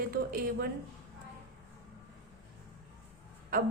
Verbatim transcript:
तो ए वन। अब